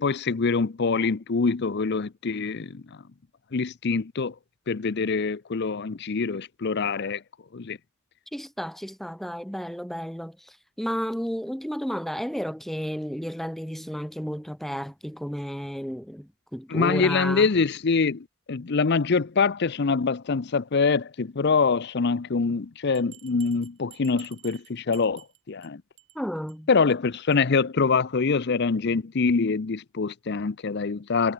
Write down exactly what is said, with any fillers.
poi seguire un po' l'intuito, quello che ti l'istinto per vedere quello in giro, esplorare, ecco, così. Ci sta, ci sta, dai, bello, bello. Ma mh, ultima domanda, è vero che gli irlandesi sono anche molto aperti come mh, Ma gli cultura? irlandesi sì, eh, la maggior parte sono abbastanza aperti, però sono anche un, cioè, un pochino superficialotti anche. Ah, Però le persone che ho trovato io erano gentili e disposte anche ad aiutarti